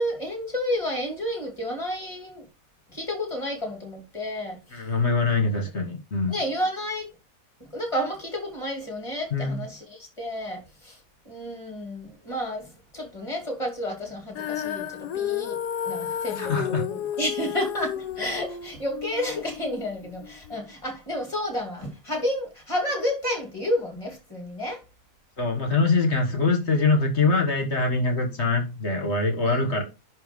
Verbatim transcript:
エンジョイはエンジョイングって言わない、聞いたことないかもと思って、うん、あんま言わないね、確かに、うん、ね、言わない、なんかあんま聞いたことないですよねって話して、うん、うんまあちょっとね、そこからちょっと私の恥ずかしいちょっとピーなテレビ余計なんか変になるけど、うん、あでもそうだわ、ハビンハバグッタイムって言うもんね、普通にね。そう、もう楽しい時間過ごしてるの時はだいたいハビンググッタイムで終わり終わるから。